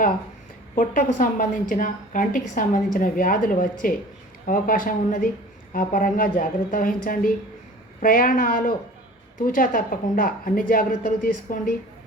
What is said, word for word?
పొట్టకు సంబంధించిన కంటికి సంబంధించిన వ్యాధులు వచ్చే అవకాశం ఉన్నది. ఆ పరంగా జాగ్రత్త వహించండి. ప్రయాణాలు తూచా తప్పకుండా అన్ని జాగ్రత్తలు తీసుకోండి.